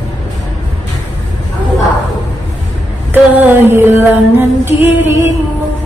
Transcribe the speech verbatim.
Kehilangan dirimu.